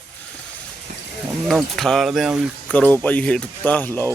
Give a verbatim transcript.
ਉਹਨੂੰ ਠਾਲਦੇ ਆ ਵੀ ਕਰੋ ਭਾਈ ਹੇਠ ਤਾਂ ਲਾਓ।